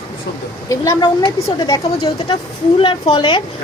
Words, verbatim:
এগুলো আমরা অন্য এপিসোডে দেখাবো, যেহেতু এটা ফুল আর ফলের